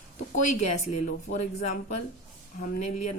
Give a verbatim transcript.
तो कोई गैस ले लो, फॉर एग्जाम्पल हमने लिया